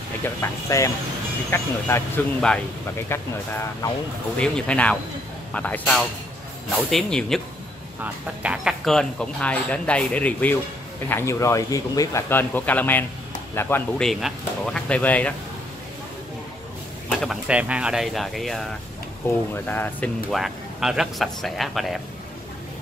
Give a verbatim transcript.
để cho các bạn xem cái cách người ta trưng bày và cái cách người ta nấu hủ tiếu như thế nào, mà tại sao nổi tiếng nhiều nhất. À, tất cả các kênh cũng hay đến đây để review, chẳng hạn nhiều rồi Duy cũng biết là kênh của Calamen là của anh Bửu Điền á, của hát tê vê đó. Mà các bạn xem ha, ở đây là cái uh, khu người ta sinh hoạt uh, rất sạch sẽ và đẹp.